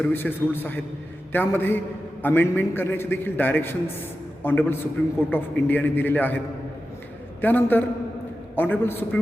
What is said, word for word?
Services rules आहेत त्यामध्ये amendment करण्याचे देखील directions honourable supreme court of इंडियाने दिलेले आहेत. त्यानंतर ऑनरेबल सुप्रीम